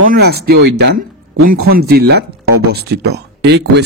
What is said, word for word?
কোন ৰাষ্ট্ৰীয় উদ্যান কোনখন জিলাত অৱস্থিত? এই